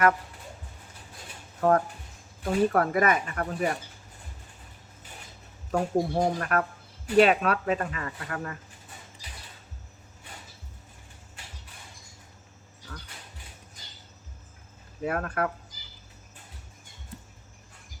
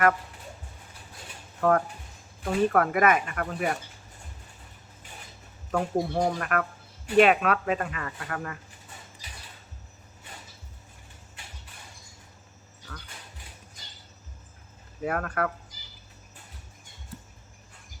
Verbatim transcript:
ครับถอดตรงนี้ก่อนก็ได้นะครับเพื่อนๆตรงปุ่มโฮมนะครับแยกน็อตไว้ต่างหากนะครับนะแล้วนะครับ